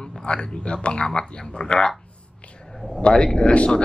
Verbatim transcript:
ada juga pengamat yang bergerak. Baik, eh, saudara.